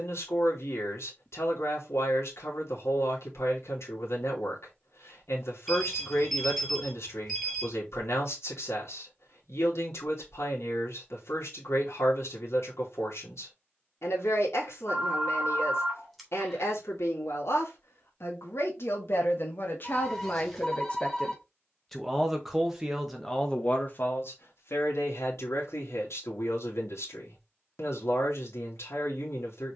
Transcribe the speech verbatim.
In a score of years, telegraph wires covered the whole occupied country with a network, and the first great electrical industry was a pronounced success, yielding to its pioneers the first great harvest of electrical fortunes. And a very excellent young man he is, and as for being well off, a great deal better than what a child of mine could have expected. To all the coal fields and all the waterfalls, Faraday had directly hitched the wheels of industry, as large as the entire Union of thirteen.